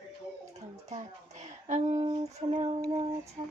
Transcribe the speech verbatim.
Ang sa nauna sa